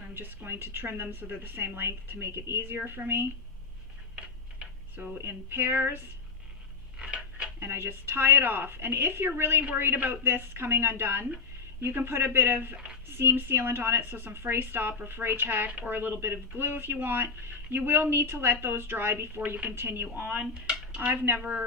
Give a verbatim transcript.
I'm just going to trim them so they're the same length to make it easier for me. So in pairs, and I just tie it off. And if you're really worried about this coming undone, you can put a bit of seam sealant on it, so some Fray Stop or Fray Check, or a little bit of glue if you want. You will need to let those dry before you continue on. I've never